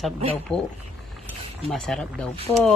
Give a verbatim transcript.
Masarap daw po. Masarap daw po.